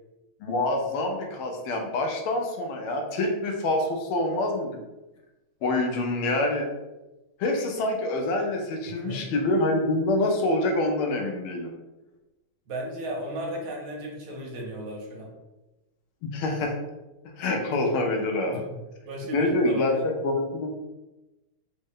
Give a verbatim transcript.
Muazzam bir kast yani baştan sona ya tek bir falsosu olmaz mı oyuncunun yani hepsi sanki özenle seçilmiş gibi hani bunda nasıl olacak ondan emin değilim. Olabilir abi. Neyse zaten konuştuk.